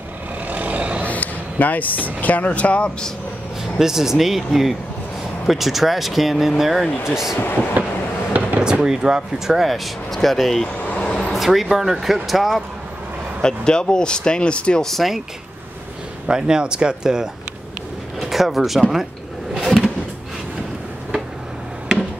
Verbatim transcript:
Nice countertops. This is neat. You put your trash can in there and you just, that's where you drop your trash. It's got a three burner cooktop, a double stainless steel sink. Right now it's got the covers on it.